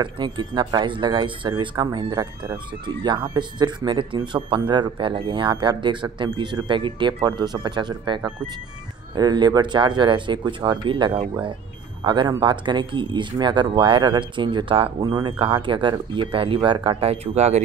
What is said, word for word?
करते हैं कितना प्राइस लगा इस सर्विस का महिंद्रा की तरफ से। तो यहाँ पे सिर्फ मेरे तीन सौ पंद्रह रुपये लगे। यहाँ पे आप देख सकते हैं बीस रुपये की टेप और दो सौ पचास रुपये का कुछ लेबर चार्ज और ऐसे कुछ और भी लगा हुआ है। अगर हम बात करें कि इसमें अगर वायर अगर चेंज होता, उन्होंने कहा कि अगर ये पहली बार काटा है चूका, अगर